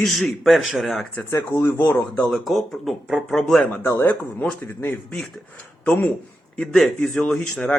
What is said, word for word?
Біжи. Перша реакція – це коли ворог далеко, ну, проблема далеко, ви можете від неї вбігти. Тому іде фізіологічна реакція.